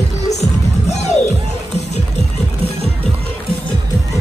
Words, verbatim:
(no speech)